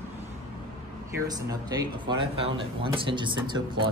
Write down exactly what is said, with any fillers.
Here is an update of what I found at One San Jacinto Plaza.